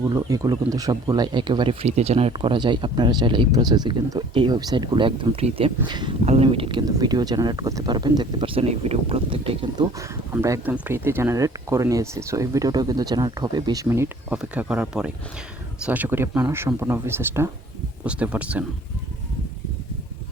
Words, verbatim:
গুলো এগুলো কিন্তু সবগুলাই একেবারে ফ্রিতে জেনারেট করা যায়। আপনারা চাইলে এই প্রসেসে কিন্তু এই ওয়েবসাইটগুলো একদম ফ্রিতে আনলিমিটেড কিন্তু ভিডিও জেনারেট করতে পারবেন। দেখতে পাচ্ছেন এই ভিডিও প্রত্যেকটাই কিন্তু আমরা একদম ফ্রিতে জেনারেট করে নিয়েছি। সো এই ভিডিওটাও কিন্তু জেনারেট হবে বিশ মিনিট অপেক্ষা করার পরে। সো আশা করি আপনারা সম্পূর্ণ প্রসেসটা বুঝতে পারছেন।